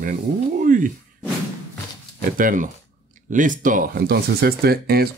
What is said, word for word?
Miren, uy, eterno. Listo. Entonces este es